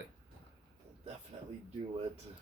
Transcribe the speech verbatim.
Definitely do it.